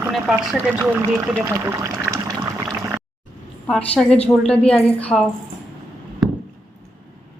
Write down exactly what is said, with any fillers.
মানে পাট শাকের ঝোল দিয়ে খেতে থাকো। পাট শাকের ঝোলটা দিয়ে আগে খাও।